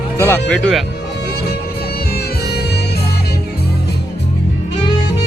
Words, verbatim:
चला भेटूया.